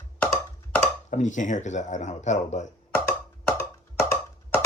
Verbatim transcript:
I mean, you can't hear it because I don't have a pedal, but